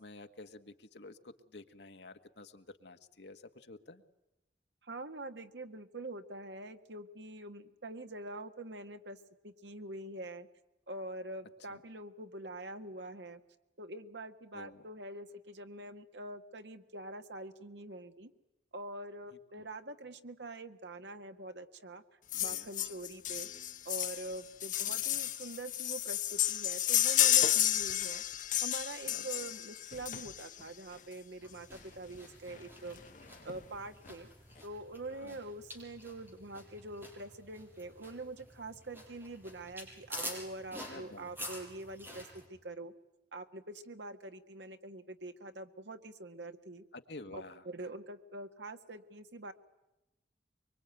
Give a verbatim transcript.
मैं या कैसे भी कि चलो इसको तो देखना ही है यार कितना सुंदर नाचती है, ऐसा कुछ होता है? हाँ, हाँ, देखिए बिल्कुल होता है क्योंकि उम, कई जगहों पे मैंने प्रस्तुति की हुई है और अच्छा। काफ़ी लोगों को बुलाया हुआ है। तो एक बार की बात ओह! तो है जैसे कि जब मैं अ, करीब ग्यारह साल की ही होंगी और राधा कृष्ण का एक गाना है बहुत अच्छा, माखन चोरी पे और बहुत ही सुंदर-सी वो प्रस्तुति है, तो वो मैंने की हुई है। हमारा एक क्लब होता था जहाँ पे मेरे माता-पिता भी उसके एक अ, पार्ट थे, तो उन्होंने उसमें जो वहाँ के जो प्रेसिडेंट थे, उन्होंने मुझे ख़ासकर के लिए बुलाया कि आओ और आप आप ये वाली प्रस्तुति करो। आपने पिछली बार करी थी, मैंने कहीं पे देखा था, बहुत ही सुंदर थी अरे वाह! और उनका क ख़ासकर कि इसी बात